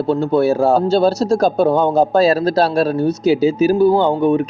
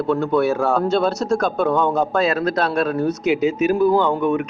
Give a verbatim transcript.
பொண்ணு போயிடுறா. கொஞ்சம் வருஷத்துக்கு அப்புறம் அவங்க அப்பா இறந்துட்டாங்கிற நியூஸ் கேட்டு திரும்பவும் அவங்க ஊருக்கு